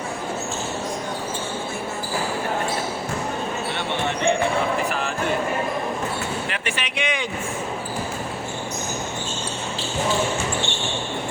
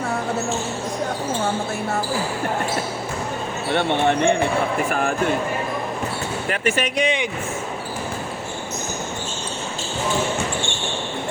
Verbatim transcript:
Nakakadalaw dito siya. Ako, mamamatay na ako. Wala, mga ano yun. Saktisado eh. thirty seconds!